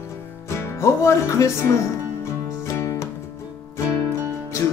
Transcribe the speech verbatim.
Oh, what a Christmas